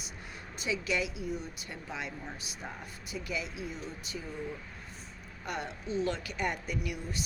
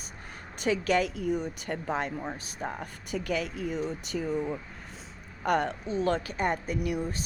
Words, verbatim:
to get you to buy more stuff, to get you to uh, look at the new